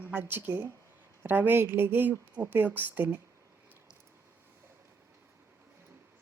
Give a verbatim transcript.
ಮಜ್ಜಿಗೆ ರವೆ ಇಡ್ಲಿಗೆ ಉಪಯೋಗಿಸ್ತೀನಿ.